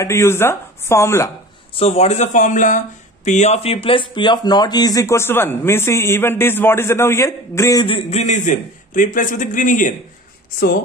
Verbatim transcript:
have to use the formula. So what is the formula? P of E plus P of not E is equals to one. Means the event is what is it now here? Green, green is here. Replace with the green here. So